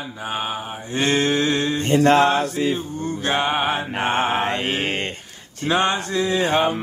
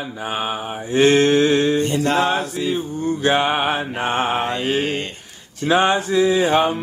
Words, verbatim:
nae, tinasi uga nae, tinasi ham.